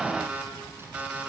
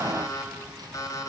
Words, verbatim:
(no speech)